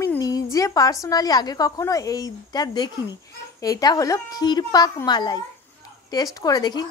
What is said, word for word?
আমি নিজে পার্সোনালি আগে কখনো এইটা দেখিনি। এইটা হলো ক্ষীরপাক মালাই, টেস্ট করে দেখি।